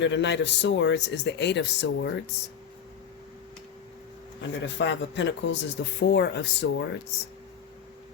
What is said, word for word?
Under the Knight of Swords is the Eight of Swords. Under the Five of Pentacles is the Four of Swords.